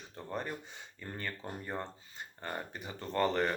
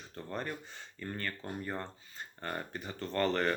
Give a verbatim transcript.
товарів імені Ком'йо підготували